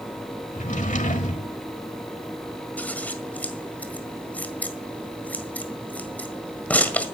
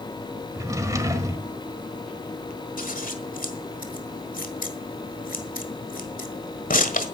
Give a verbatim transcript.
(no speech)